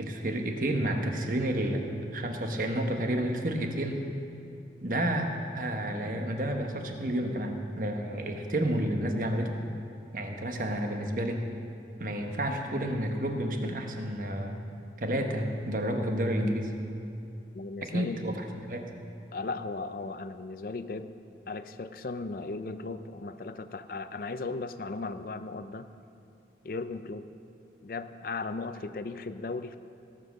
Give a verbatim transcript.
الفرقتين مع تكسيرين ال خمسة وتسعين نقطة تقريبا الفرقتين، ده آه ده ما بيحصلش كل يوم كمان، احترموا اللي الناس دي عملته. يعني انت مثلا انا بالنسبة لي ما ينفعش تقول ان كلوب مش من احسن ثلاثة آه دربوا في الدوري الانجليزي. اكيد هو في احسن ثلاثة. آه لا هو هو انا بالنسبة لي بيب، أليكس فيركسون، يورجن كلوب، هما الثلاثة تحت. أنا عايز أقول بس معلومة عن موضوع النقط ده. يورجن كلوب جاب أعلى نقط في تاريخ الدوري